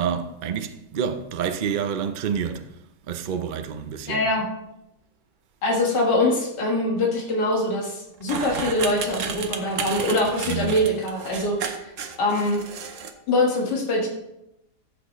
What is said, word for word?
äh, eigentlich ja, drei, vier Jahre lang trainiert, als Vorbereitung ein bisschen. Ja, ja. Also es war bei uns ähm, wirklich genauso, dass super viele Leute aus Europa da waren oder auch aus Südamerika. Also ähm, bei uns im Fußball